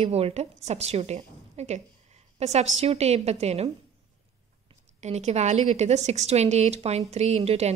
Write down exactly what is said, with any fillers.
Volt substitute ചെയ്യാം. Okay, അപ്പോൾ substitute ചെയ്യുമ്പോഴത്തേനും എനിക്ക് വാല്യൂ കിട്ടിയത് six twenty eight point three into ten